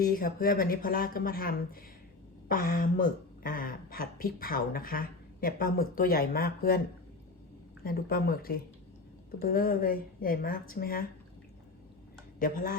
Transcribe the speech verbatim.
ดีค่ะเพื่อนวันนี้พอลล่าก็มาทำปลาหมึกอ่าผัดพริกเผานะคะเนี่ยปลาหมึกตัวใหญ่มากเพื่อนนะดูปลาหมึกสิตัวเบลอเลยใหญ่มากใช่ไหมคะเดี๋ยวพอลล่า